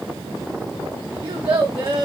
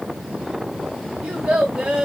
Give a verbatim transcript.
You go, girl.